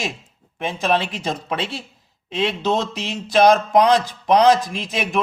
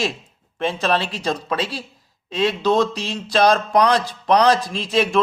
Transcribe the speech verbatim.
Pen चलाने की जरूरत पड़ेगी। एक दो तीन चार पांच, पांच नीचे एक